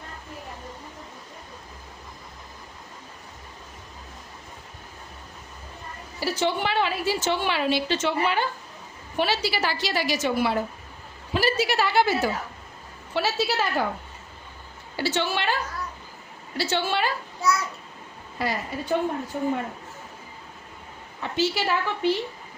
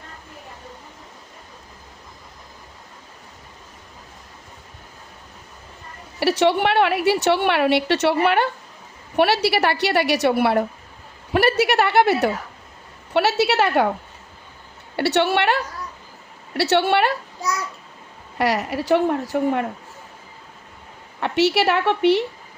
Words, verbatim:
এটা চোখ মারো, অনেকদিন চোখ মারো নি, একটু চোখ মারো, ফোনের দিকে তাকিয়ে তাকিয়ে চোখ মারো, ফোনের দিকে তাকাবে তো, ফোনের দিকে তাকাও, একটু চোখ মারো, একটু চোখ মারো, হ্যাঁ একটু চোখ মারো, চোখ মারো। আর পিকে ডাকো, পি।